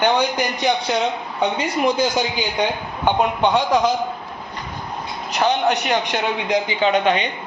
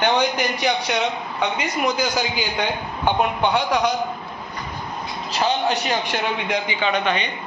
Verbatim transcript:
त्यामुळे त्यांची अक्षर अगदीच मोत्यासारखी येत आहे. आपण पाहत आहात छान अशी अक्षरं विद्यार्थी काढत आहेत.